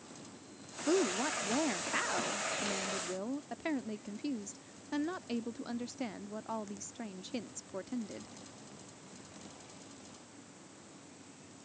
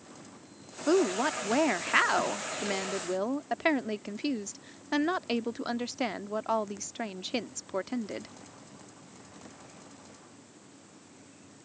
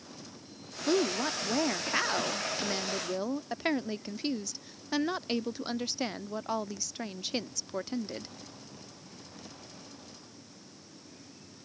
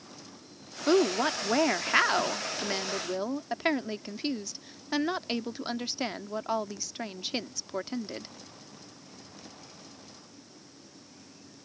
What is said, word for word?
Who, what, where, how? Demanded Will, apparently confused, and not able to understand what all these strange hints portended.